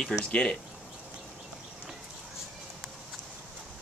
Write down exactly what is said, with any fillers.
Get it.